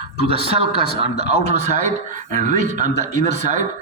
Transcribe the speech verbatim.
to the sulcus on the outer side and ridge on the inner side.